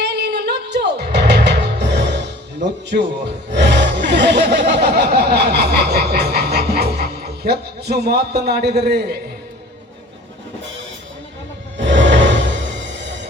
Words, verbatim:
ನೀನು ನುಚ್ಚು ನುಚ್ಚು ಹೆಚ್ಚು ಮಾತನಾಡಿದರೆ